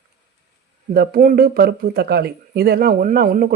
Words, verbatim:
இந்த பூண்டு, பருப்பு, தக்காளி இதெல்லாம் ஒன்றா ஒன்றுக்குள்ள